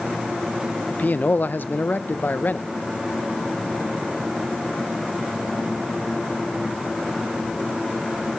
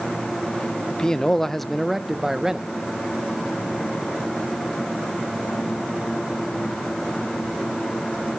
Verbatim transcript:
Pianola has been erected by Renault.